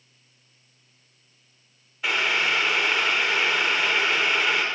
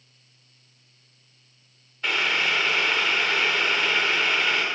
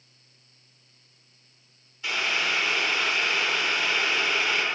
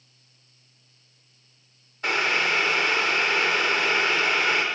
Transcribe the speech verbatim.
(no speech)